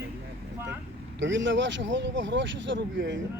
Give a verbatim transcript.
То він на вашу голову гроші заробляє.